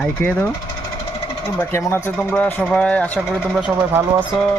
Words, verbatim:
High খেয়ে দাও। তোমরা কেমন আছো তোমরা সবাই? আশা করি তোমরা সবাই ভালো আছো।